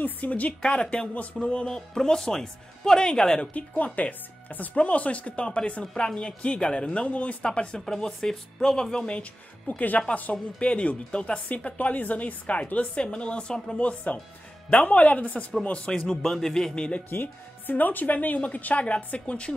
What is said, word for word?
em cima de cara tem algumas promo promoções. Porém, galera, o que, que acontece? Essas promoções que estão aparecendo pra mim aqui, galera, não vão estar aparecendo pra vocês, provavelmente, porque já passou algum período. Então tá sempre atualizando a Sky, toda semana lança uma promoção. Dá uma olhada nessas promoções no banner vermelho aqui. Se não tiver nenhuma que te agrada, você continua.